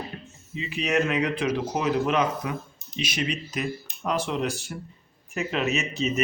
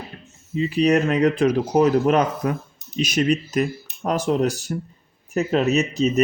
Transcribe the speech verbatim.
Yükü yerine götürdü, koydu, bıraktı. İşi bitti. Daha sonrası için tekrar yetkiyi